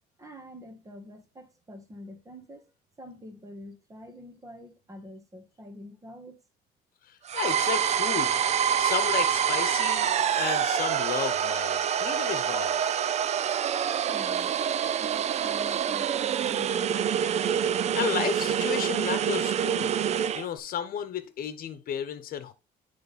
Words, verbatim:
And it uh, respects personal differences. Some people thrive in quiet, others uh, thrive in crowds. Yeah, it's like food. Some like spicy and some love mild. Neither is wrong. Hmm. And life situation matters too. You know, someone with aging parents at